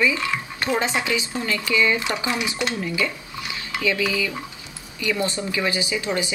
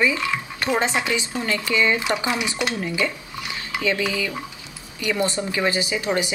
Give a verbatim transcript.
अभी थोड़ा सा क्रिस्प होने के तक हम इसको भूनेंगे। ये भी ये मौसम की वजह से थोड़े से